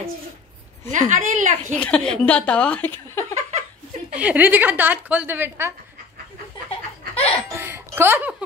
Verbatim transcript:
ना अरे लखी दाता रितिका दांत खोल दे बेटा खोल।